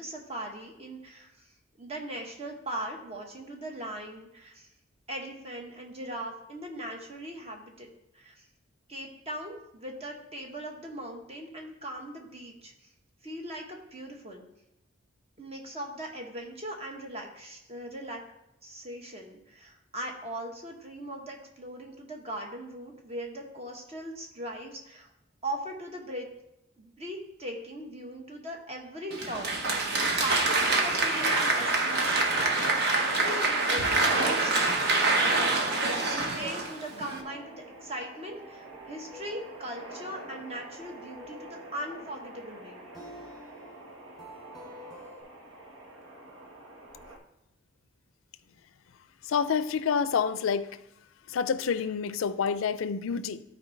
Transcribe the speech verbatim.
safari in the national park, watching to the lion, elephant, and giraffe in the naturally habitat. Cape Town, with a table of the mountain and calm the beach, feel like a beautiful mix of the adventure and relax, uh, relaxation. I also dream of the exploring to the garden route where the coastal drives offer to the breath, breathtaking view into the every turn. Starting with the tourist destination where every visit feels like a place to the combine with the excitement, history, culture, and natural beauty to the unforgettable way. South Africa sounds like such a thrilling mix of wildlife and beauty.